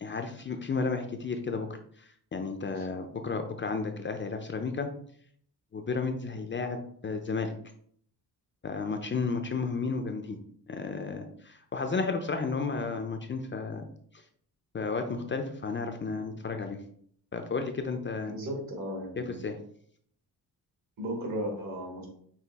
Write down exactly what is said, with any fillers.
يعني عارف في في ملامح كتير كده بكرة. يعني أنت بكرة بكرة عندك الأهلي هيلعب سيراميكا، وبيراميدز هيلاعب آه، الزمالك. فماتشين ماتشين مهمين وجامدين. آه، وحظنا حلو بصراحة إن هما ماتشين في في أوقات مختلفة، فهنعرف ن- نتفرج عليهم. ف- فقول لي كده أنت بالظبط اه يعني شايفه إزاي؟ بكره